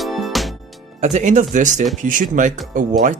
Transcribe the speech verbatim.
At the end of this step, you should make a white